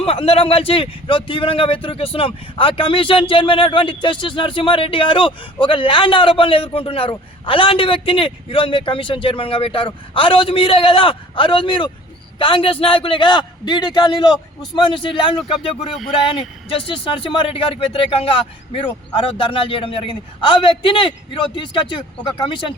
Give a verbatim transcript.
అందరం కలిసి తీవ్రంగా వ్యతిరేకిస్తున్నాం. ఆ కమిషన్ చైర్మన్ అయినటువంటి జస్టిస్ నరసింహారెడ్డి గారు ఒక ల్యాండ్ ఆరోపణలు ఎదుర్కొంటున్నారు. అలాంటి వ్యక్తిని ఈరోజు మీరు కమిషన్ చైర్మన్గా పెట్టారు. ఆ రోజు మీరే కదా, ఆ రోజు మీరు కాంగ్రెస్ నాయకులే కదా డీడీ కాలనీలో ఉస్మాన్ యూనివర్సిటీ ల్యాండ్లు కబ్జా గురి గురాయని జస్టిస్ నరసింహారెడ్డి గారికి వ్యతిరేకంగా మీరు ఆ రోజు ధర్నాలు చేయడం జరిగింది. ఆ వ్యక్తిని ఈరోజు తీసుకొచ్చి ఒక కమిషన్